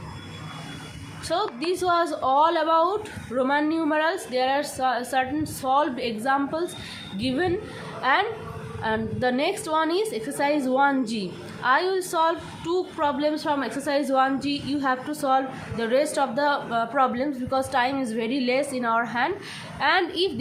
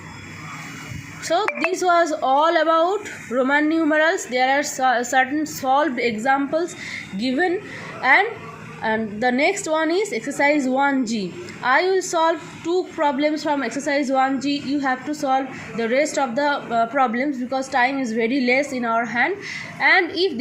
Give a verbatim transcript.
So this was all about Roman numerals. There are certain solved examples given, and, and the next one is exercise one G. I will solve two problems from exercise one G. You have to solve the rest of the uh, problems because time is very less in our hand, and if